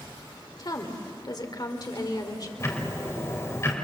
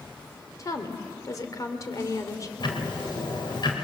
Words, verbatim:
Tell me, does it come to any other chicken?